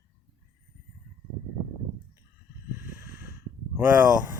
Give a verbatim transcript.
Well,